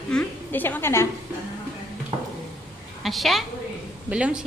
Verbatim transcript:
Hmm? Dia siap makan dah? Asya? Belum sih.